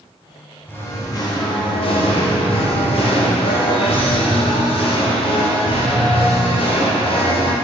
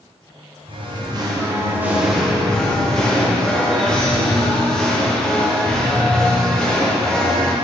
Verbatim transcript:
(no speech)